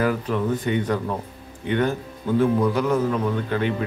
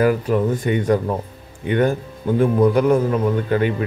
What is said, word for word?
நேரத்தில் வந்து செய்து தரணும். இதை வந்து முதல்ல வந்து நம்ம வந்து கடைபிடி